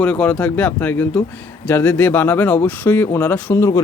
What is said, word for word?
করে করা থাকবে। আপনারা কিন্তু যাদের দিয়ে বানাবেন অবশ্যই ওনারা সুন্দর করে